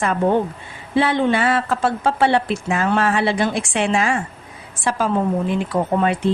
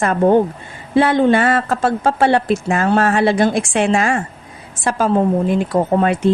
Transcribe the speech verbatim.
sabog, lalo na kapag papalapit na ang mahalagang eksena sa pamumuni ni Coco Martin.